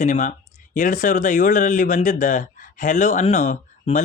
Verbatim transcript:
Cinema. ಎರಡು ಸಾವಿರದ ಏಳರಲ್ಲಿ ಬಂದಿದ್ದ ಹೆಲೋ ಅನ್ನೋ